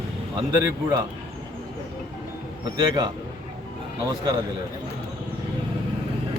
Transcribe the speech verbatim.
అందరికీ కూడా ప్రత్యేక నమస్కారాలు తెలియజేస్తున్నాను.